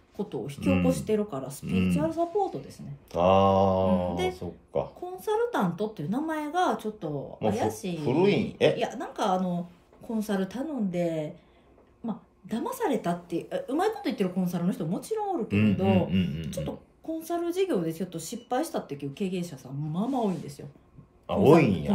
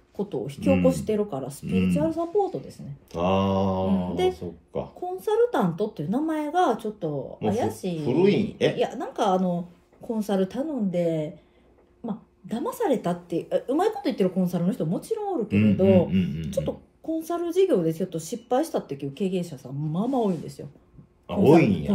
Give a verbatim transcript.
ことを引き起こしてるから、うん、スピリチュアルサポートですね。うん、ああ、うん、でそっか、コンサルタントっていう名前がちょっと怪しい。古いえいやなんかあのコンサル頼んでまあ騙されたってうまいこと言ってるコンサルの人もちろんおるけれど、ちょっとコンサル事業でちょっと失敗したっていう経験者さんまあまあ多いんですよ。あ、多いんや。